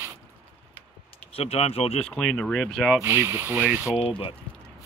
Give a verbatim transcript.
Sometimes I'll just clean the ribs out and leave the fillets whole, but